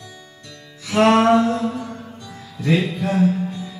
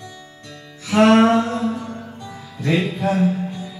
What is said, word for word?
Harukkah